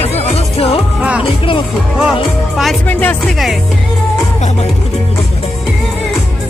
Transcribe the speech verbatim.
असंच ठेव आणि इकडे बघू. पाच मिनिटं असते काय?